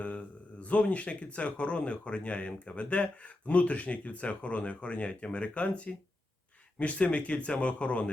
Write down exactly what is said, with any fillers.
Зовнішнє кільце охорони охороняє ен ка ве де, внутрішнє кільце охорони охороняють американці. Між цими кільцями охорони